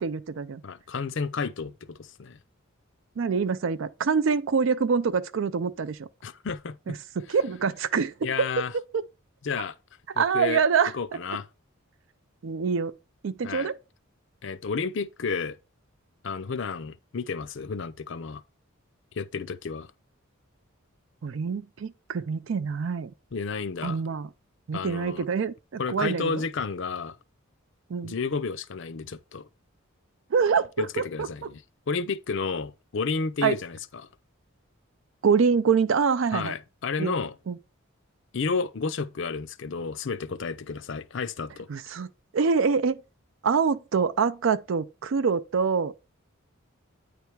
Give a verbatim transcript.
って言ってたじゃん。あ、完全回答ってことですね。何今さ、今、完全攻略本とか作ろうと思ったでしょ。すっげえムカつく。いやー、じゃあ、僕、行こうかな。いいよ。言ってちょうだい。はい、えっと、オリンピック、あの、普段見てます普段っていうか、まあ、やってるときは。オリンピック見てない。見てないんだ。まあ、見てないけど、え、これ回答時間がじゅうごびょうしかないんで、ちょっと気をつけてくださいね。オリンピックの五輪って言うじゃないですか。はい、五輪、五輪って、ああ、はいはい。はい。あれの色ごしょくあるんですけど、すべて答えてください。はい、スタート。嘘。ええええ、青と赤と黒と